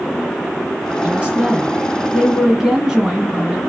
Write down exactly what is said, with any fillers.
Instead, they were again joined by